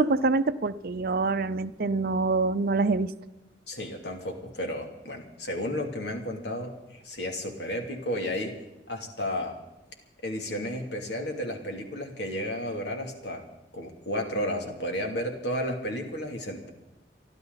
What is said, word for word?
supuestamente porque yo realmente no, no las he visto. Sí, yo tampoco, pero bueno, según lo que me han contado, sí es súper épico y hay hasta ediciones especiales de las películas que llegan a durar hasta como cuatro horas. O sea, podrías ver todas las películas y sent-